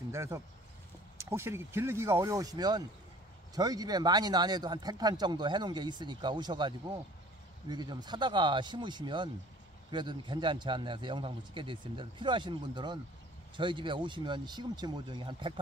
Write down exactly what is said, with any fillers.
있습니다. 그래서 혹시 이렇게 기르기가 어려우시면 저희 집에 많이는 안 해도 한 백 판 정도 해놓은 게 있으니까 오셔가지고 이렇게 좀 사다가 심으시면 그래도 괜찮지 않나 해서 영상도 찍게 됐습니다. 필요하신 분들은 저희 집에 오시면 시금치 모종이 한 백 판